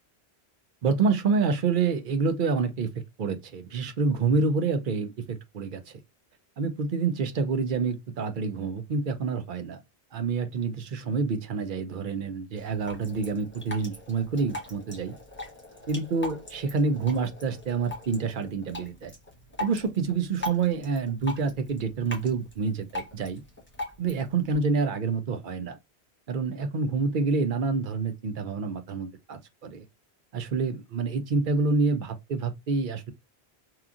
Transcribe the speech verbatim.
বর্তমান সময়ে আসলে এগুলোতে অনেকটা ইফেক্ট পড়েছে। বিশেষ করে ঘুমের উপরে একটা ই ইফেক্ট পড়ে গেছে। আমি প্রতিদিন চেষ্টা করি যে আমি একটু তাড়াতাড়ি ঘুমাবো, কিন্তু এখন আর হয় না। আমি একটা নির্দিষ্ট সময়ে বিছানায় যাই। ধরে নেন যে এগারো টার দিকে আমি প্রতিদিন সময় করেই ঘুমোতে যাই। কিন্তু সেখানে ঘুম আসতে, আসতে আমার তিনটা সাড়ে তিনটা বেজে যায়। অবশ্য কিছু, কিছু সময় অ্যা দুইটা থেকে দেড়টার মধ্যেও ঘুমিয়ে যেতে যাই। কিন্তু এখন কেন জানি আর আগের মতো হয় না। কারণ এখন ঘুমোতে গেলেই নানান ধরনের চিন্তাভাবনা মাথার মধ্যে কাজ করে। আসলে মানে এই চিন্তাগুলো নিয়ে ভাবতে, ভাবতেই আসলে